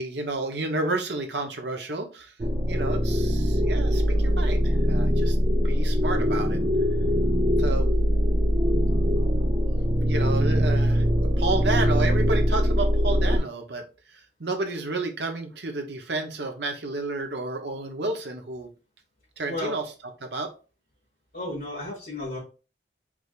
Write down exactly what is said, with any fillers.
you know, universally controversial. You know, it's yeah, speak your mind. Uh, just be smart about it. So, you know, uh, Paul Dano. Everybody talks about Paul Dano, but nobody's really coming to the defense of Matthew Lillard or Owen Wilson, who Tarantino Well, also talked about. oh no, I have seen a lot